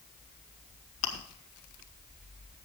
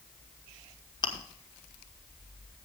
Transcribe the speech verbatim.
(no speech)